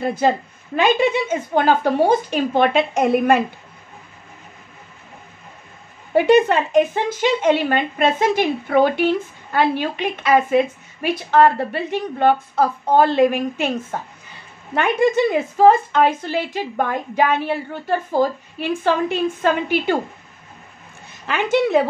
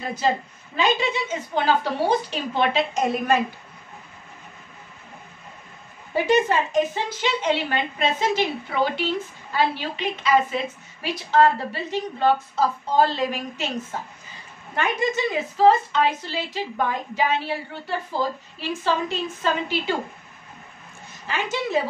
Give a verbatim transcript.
Nitrogen. Nitrogen is one of the most important element. It is an essential element present in proteins and nucleic acids, which are the building blocks of all living things. Nitrogen is first isolated by Daniel Rutherford in seventeen seventy-two. Anton